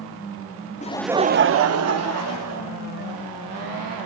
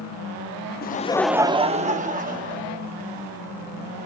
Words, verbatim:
(no speech)